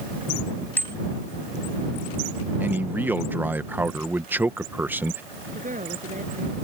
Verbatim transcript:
Any real dry powder would choke a person.